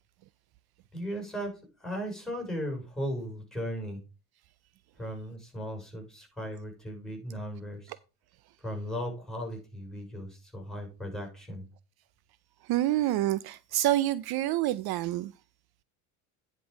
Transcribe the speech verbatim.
Yes, I've, I saw their whole journey from small subscriber to big numbers, from low quality videos to high production. Hmm. So you grew with them.